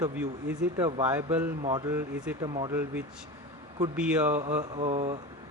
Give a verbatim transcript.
of view, is it a viable model? Is it a model which could be a, a, a